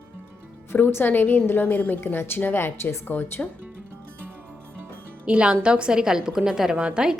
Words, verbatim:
Fruits అనేవి ఇందులో మీరు మీకు నచ్చినవి యాడ్ చేసుకోవచ్చు. ఇలా అంతా ఒకసారి కలుపుకున్న తర్వాత ఈ